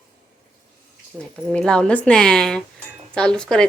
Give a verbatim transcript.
नाही पण मी लावलंच नाही, चालूच करायचं.